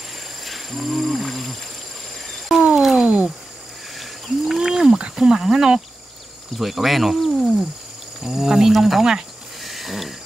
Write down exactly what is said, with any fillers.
Mà cả không mắng nó. Rồi có bé nó. Cái này nong có ngay.